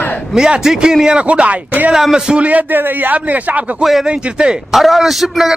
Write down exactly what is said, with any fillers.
miyaa tikiiniyana ku dhacay iyada mas'uuliyadeeda iyo amniga shacabka ku eedayn jirtay araada shibnaga